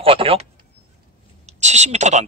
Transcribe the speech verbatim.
것 같아요? 칠십 미터도 안